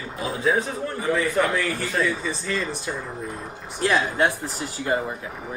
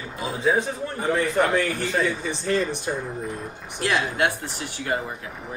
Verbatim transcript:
On the Genesis one? I mean, I mean he, his head is turning red. So yeah, that's the shit you gotta work out.